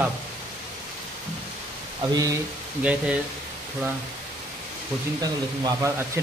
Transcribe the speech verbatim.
आप अभी गए थे थोड़ा कोचिंग तक, लेकिन वापस अच्छे